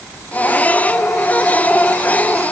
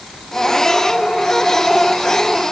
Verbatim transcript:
(no speech)